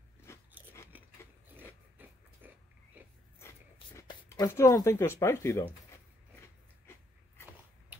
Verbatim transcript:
I still don't think they're spicy though.